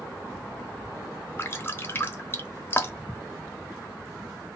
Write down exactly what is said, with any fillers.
(no speech)